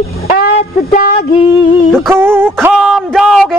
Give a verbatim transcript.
at the doggy. The cool, calm dog